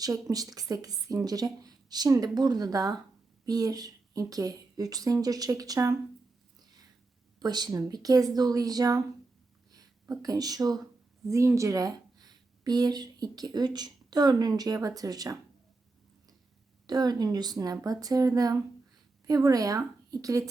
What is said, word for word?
çekmiştik sekiz zinciri. Şimdi burada da bir iki üç zincir çekeceğim. Başını bir kez dolayacağım. Bakın şu zincire bir iki üç dördüncüye batıracağım. Dördüncüsüne batırdım ve buraya ikili